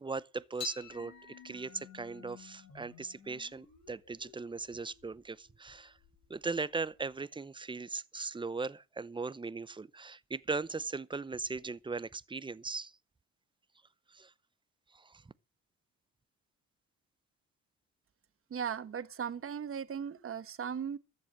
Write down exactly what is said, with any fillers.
what the person wrote. It creates a kind of anticipation that digital messages don't give. With a letter, everything feels slower and more meaningful. It turns a simple message into an experience. Yeah, but sometimes I think uh, some